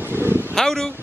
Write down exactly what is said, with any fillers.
Houdoe!